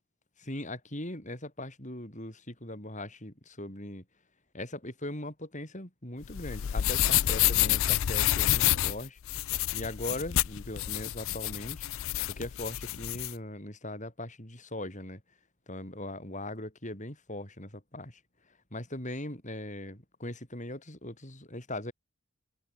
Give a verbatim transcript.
Sim, aqui essa parte do, do ciclo da borracha sobre essa e foi uma potência muito grande. Até o café também, o café aqui é muito forte. E agora, pelo menos atualmente, o que é forte aqui no, no estado é a parte de soja, né? Então é- o, a- o agro aqui é bem forte nessa parte. Mas também é, conheci também outros, outros estados.